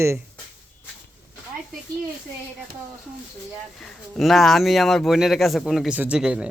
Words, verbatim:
না আমি আমার বোনের কাছে কোনো কিছু জিজ্ঞাসা নাই।